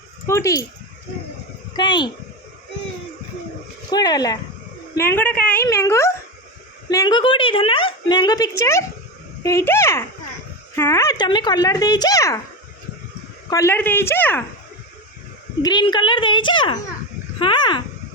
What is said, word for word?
कोटी कहीं कौड़ गला मैंगोटा कहीं मैंगो मैंगो कौटी धन मैंगो पिक्चर यहीटा हाँ तुम्हें कलर देच कलर देच ग्रीन कलर देच हाँ